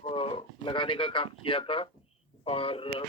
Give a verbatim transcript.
लगाने का काम किया था और